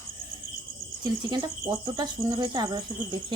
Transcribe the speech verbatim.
chilli চিকেনটা কতটা সুন্দর হয়েছে আপনারা শুধু দেখে